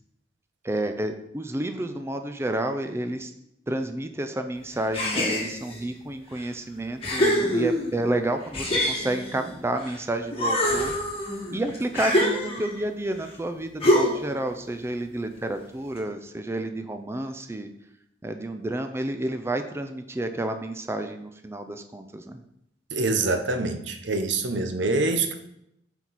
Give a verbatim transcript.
É, é, os livros, do modo geral, eles transmitem essa mensagem, né? Eles são ricos em conhecimento e é, é legal quando você consegue captar a mensagem do autor e aplicar aquilo no teu dia a dia, na tua vida, do modo geral, seja ele de literatura, seja ele de romance, é, de um drama, ele, ele vai transmitir aquela mensagem no final das contas, né? Exatamente, é isso mesmo. É isso que